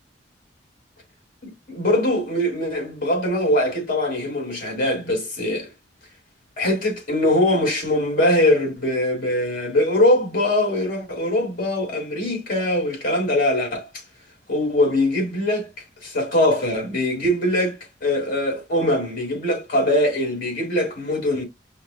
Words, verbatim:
برضو م- م- بغض النظر هو اكيد طبعا يهمه المشاهدات، بس حتة إن هو مش منبهر ب... ب... بأوروبا ويروح أوروبا وأمريكا والكلام ده، لا لا. هو بيجيب لك ثقافة، بيجيب لك آه، آه، أمم، بيجيب لك قبائل، بيجيب لك مدن.